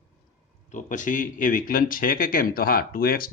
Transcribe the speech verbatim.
તો પછી એ વિકલન છે કે કેમ? તો હા, ટુ એક્સ